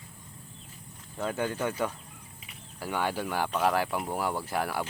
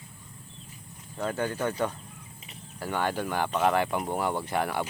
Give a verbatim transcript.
So ito dito ito. Yan mga idol, napakarami pang bunga, wag sanang